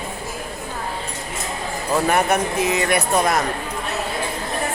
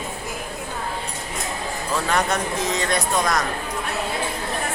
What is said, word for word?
Onaganti Restaurant.